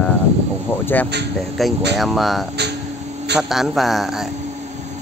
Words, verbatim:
ủng hộ cho em để kênh của em phát tán và